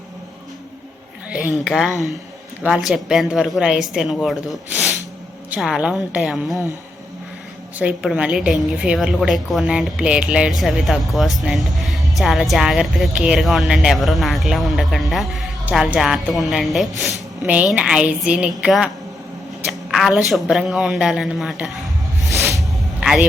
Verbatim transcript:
ఇంకా వాళ్ళు చెప్పేంత వరకు రైస్ తినకూడదు, చాలా ఉంటాయి అమ్మో. సో ఇప్పుడు మళ్ళీ డెంగ్యూ ఫీవర్లు కూడా ఎక్కువ ఉన్నాయండి, ప్లేట్లెట్స్ అవి తక్కువ వస్తున్నాయండి. చాలా జాగ్రత్తగా కేర్గా ఉండండి, ఎవరు నాకులా ఉండకుండా చాలా జాగ్రత్తగా ఉండండి. మెయిన్ హైజీనిక్గా చాలా శుభ్రంగా ఉండాలన్నమాట. అది